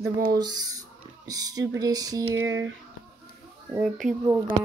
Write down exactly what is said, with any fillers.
the most stupidest year where people gone